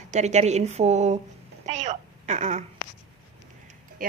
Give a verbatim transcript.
cari-cari info. Ayo. Uh-uh.